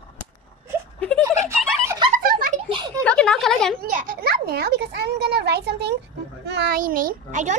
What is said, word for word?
Okay, now color them. Yeah, not now because I'm gonna write something. My name. I don't